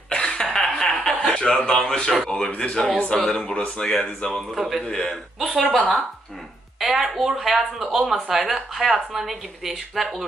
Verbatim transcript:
Şu an Damla şok olabilir canım. Oldu. İnsanların burasına geldiği zamanlar Tabii. olabilir yani. Bu soru bana. Hmm. Eğer Uğur hayatında olmasaydı hayatına ne gibi değişiklikler olurdu?